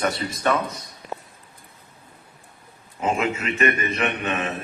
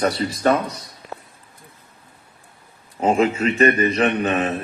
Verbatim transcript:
sa substance. On recrutait des jeunes